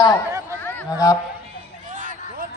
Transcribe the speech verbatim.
นะครับ